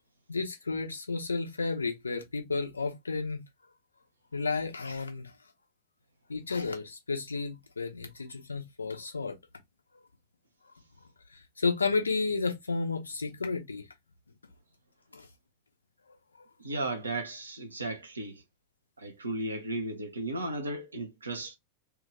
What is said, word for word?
This creates social fabric where people often rely on each other, especially when institutions fall short. So, committee is a form of security. Yeah, that's exactly. I truly agree with it. And you know, another interest